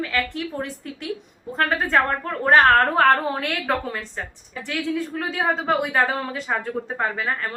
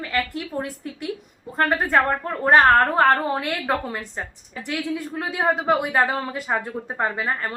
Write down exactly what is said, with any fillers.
একই পরিস্থিতি। ওখানটাতে যাওয়ার পর ওরা আরো আরো অনেক ডকুমেন্টস চাচ্ছে, যে জিনিসগুলো দিয়ে হয়তো বা ওই দাদাও আমাকে সাহায্য করতে পারবে না। এমন